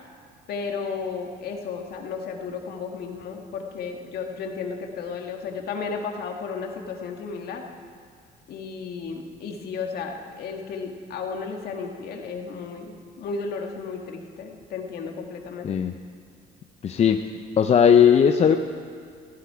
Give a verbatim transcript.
pero eso, o sea, no seas duro con vos mismo, porque yo, yo entiendo que te duele, o sea, yo también he pasado por una situación similar, y, y sí, o sea, el que a uno le sean infiel es muy, muy doloroso y muy triste, te entiendo completamente. Sí, sí, o sea, y es algo